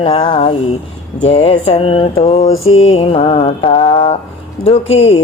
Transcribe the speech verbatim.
जय संतोषी माता दुखी